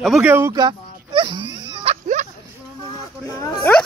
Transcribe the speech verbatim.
Abu gak buka.